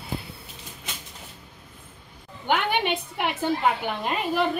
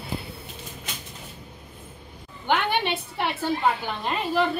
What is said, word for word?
வாங்க next collection பார்க்கலாங்க. இது ஒரு